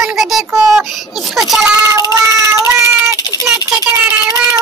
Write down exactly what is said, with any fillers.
अपन को देखो, इसको चला, वाह वाह कितना अच्छा चला रहा है, वाह।